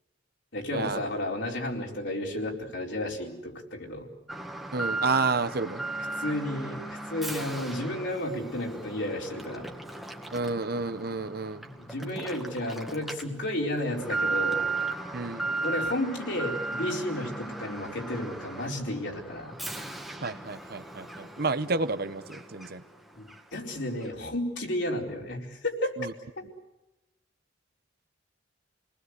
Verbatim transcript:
いや、い今日もさ、ほやら、同じ班の人が優秀だったからジェラシーと食ったけど、ー、うん。ああ、そういうこ普通に、普通にあの自分がうまくいってないことにイライラしてるから、と。うんうんうんうん。自分よりじゃあ、あのこれすっごい嫌なやつだけど、俺本気で ビーシー の人とかに負けてるのがマジで嫌だから。はいはいはいはいはい。まあ言いたいことわかりますよ、全然。ガチでね、本気で嫌なんだよね。うん